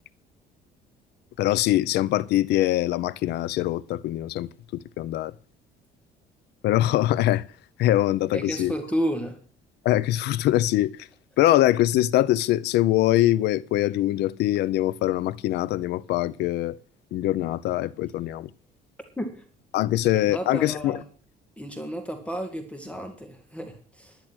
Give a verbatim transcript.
Però sì, siamo partiti e la macchina si è rotta, quindi non siamo potuti più andare. Però eh, è andata E che così. sfortuna. Eh, che sfortuna sì. Però dai, quest'estate se, se vuoi, vuoi- puoi aggiungerti, andiamo a fare una macchinata, andiamo a Pag eh, in giornata e poi torniamo. Anche In se, anche se giornata, in giornata paga e pesante.